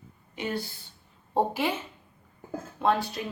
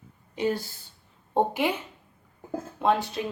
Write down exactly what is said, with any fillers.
is okay. One string